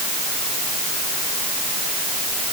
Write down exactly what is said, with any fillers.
(no speech)